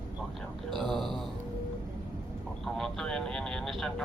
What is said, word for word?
okay okay మొత్తం instant